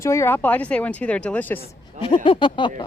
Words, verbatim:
Enjoy your apple. I just ate one too. They're delicious. Oh, yeah.